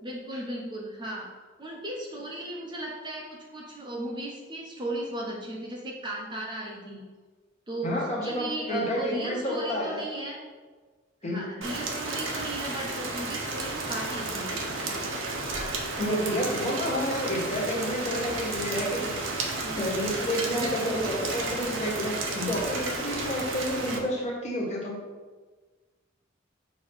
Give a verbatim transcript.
बिल्कुल, बिल्कुल, हाँ। उनकी स्टोरी मुझे लगता है कुछ-कुछ अ, मूवीज़ की स्टोरीज़ बहुत अच्छी होती है, जैसे कांतारा आई थी, तो है ना? कम से उसकी कम भी अ, देखो रियल एंटरटेनमेंट तो स्टोरी होता तो है। नहीं है। हाँ, हुँ। रियल स्टोरी तो नहीं है बट उनकी स्टोरी भी काफ़ी अच्छी है। तो यार वो तो है एंटरटेनमेंट वगैरह के लिए है कि अ, जैसे देखना होता है तो एंटरटेनमेंट लाइक डॉक्यूमेंट्रीज़ में उतना इंटरेस्ट रखती होते तो।